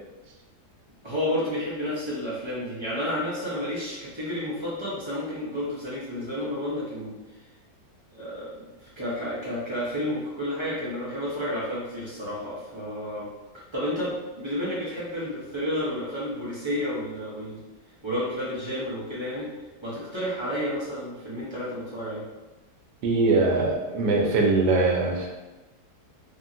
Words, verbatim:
هو برضه بيحب نفس الافلام دي. يعني انا عن نفسي انا ماليش كاتيجوري مفضل، بس انا ممكن برضه في سالكت بالنسبه لي نمبر واحد، لكن آه، ك ك ك كفيلم وكل حاجه كان انا بحب اتفرج على افلام كتير الصراحه. ف طب انت بما انك بتحب الثريلر والافلام البوليسيه وال وال ولو افلام الجيم وكده، يعني ما تقترح عليا مثلا فيلمين ثلاثه نتفرج عليهم؟ في آه، م- في ال